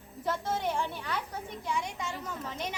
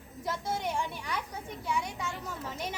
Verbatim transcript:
જતો રહે અને આજ પછી ક્યારેય તારું મને